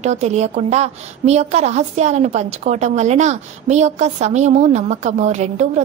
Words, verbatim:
తెలియకుండా మీ యొక్క రహస్యాలను పంచుకోవటం వలన మీ యొక్క సమయము నమ్మకము రెండు